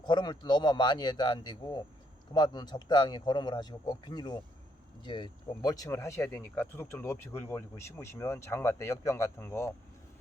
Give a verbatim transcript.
걸음을 또 너무 많이 해도 안 되고 그만큼 적당히 걸음을 하시고 꼭 비닐로 이제 꼭 멀칭을 하셔야 되니까 두둑 좀 높이 긁어 올리고 심으시면 장마 때 역병 같은 거